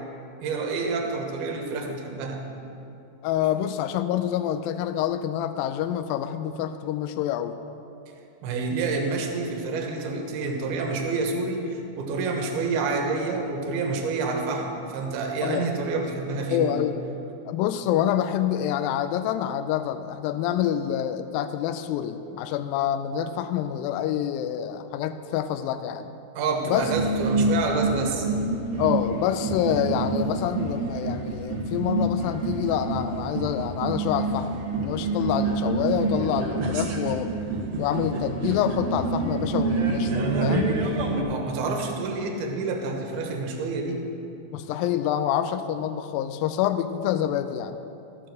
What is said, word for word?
ايه ايه اكتر طريقه للفراخ بتحبها؟ آه بص، عشان برضو زي ما قلت لك هرجع اقول لك ان انا بتاع جيم، فبحب الفراخ تكون مشويه قوي. ما هي ليها المشوي في الفراخ ليه طريقتين، طريقه مشويه سوري وطريقه مشويه عاديه وطريقه مشويه على الفحم، فانت ايه انهي طريقه بتحبها ايوه فيهم؟ ايوه. بص، هو انا بحب يعني عاده عاده احنا بنعمل ال- بتاعه الله السوري، عشان ما من غير فحم ومن غير اي حاجات فيها فزلكه يعني. اه بتبقى بس غاز، بتبقى مشويه على الغاز بس. اه بس يعني مثلا، يعني في مره مثلا تيجي، لا انا انا عايز انا عايز اشوي على الفحم يا باشا. طلع الشوايه وطلع الفراخ و... واعمل التتبيله وحط على الفحم يا باشا ونشوي، فاهم؟ اه ما تعرفش تقول لي ايه التتبيله بتاعت الفراخ المشويه دي؟ مستحيل، لا ما اعرفش ادخل المطبخ خالص، هو سواء بيكون فيها زبادي يعني.